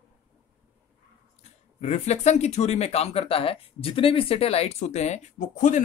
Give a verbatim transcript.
reflection की theory में काम करता है, जितने भी सैटेलाइट्स होते हैं वो खुद